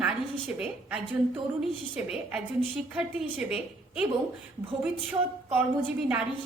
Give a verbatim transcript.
নারী হিসেবে, একজন তরুণী হিসেবে, একজন শিক্ষার্থী হিসেবে এবং ভবিষ্যৎ কর্মজীবী নারী